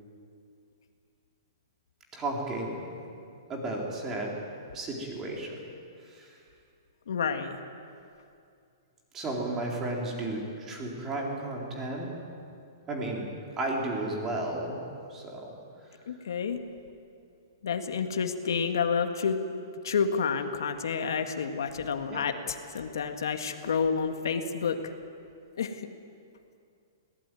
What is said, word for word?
talking about said situation. Right. Some of my friends do true crime content. I mean, I do as well. So, Okay. That's interesting. I love true true crime content. I actually watch it a lot. Sometimes I scroll on Facebook.